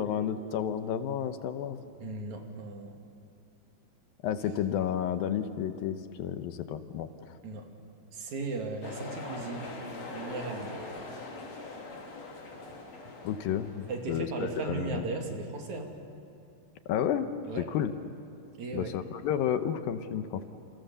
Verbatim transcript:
Un autre Star Wars d'avant, un Star Wars? Non. euh, Ah, c'est peut-être d'un d'un livre qui a été inspiré, je sais pas. Bon. non. C'est euh, la septième cuisine. Lumière et Lumière. Ok. Ça a été fait Euh, par les frères Lumière. D'ailleurs, c'est des Français. Hein. Ah ouais? C'est Ouais. cool. Et Bah, ça a ouais. pas l'air euh, ouf comme film, franchement.